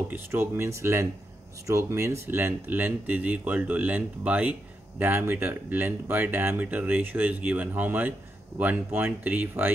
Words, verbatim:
Okay, stroke means length. Stroke means length. Length is equal to length by diameter. Length by diameter ratio is given how much? one point three five